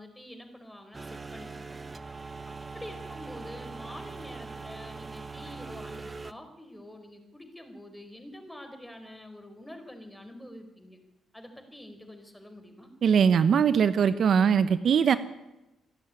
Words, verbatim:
வந்துட்டு என்ன பண்ணுவாங்கன்னா செட் பண்ணிட்டு அப்படி இருக்கும்போது மாலை நேரத்தில் நீங்கள் டீயோ அல்லது காஃபியோ நீங்கள் குடிக்கும்போது எந்த மாதிரியான ஒரு உணர்வை நீங்கள் அனுபவிப்பீங்க? அதை பற்றி என்கிட்ட கொஞ்சம் சொல்ல முடியுமா? இல்ல எங்க அம்மா வீட்ல இருக்க வரைக்கும் எனக்கு டீ தான்